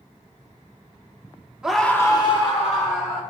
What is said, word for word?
(no speech)